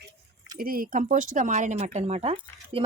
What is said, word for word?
ఇది కంపోస్ట్గా మారిన మట్టి అనమాట. ఇది